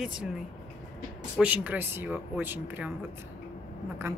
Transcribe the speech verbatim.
Очень красиво, очень прям вот на контрасте.